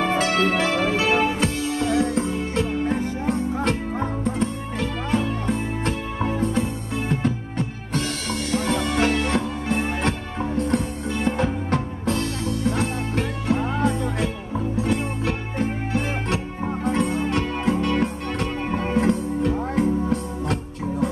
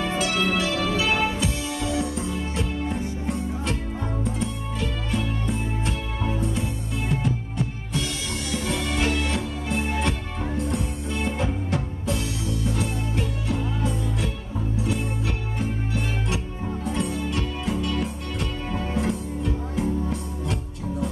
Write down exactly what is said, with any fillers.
(no speech)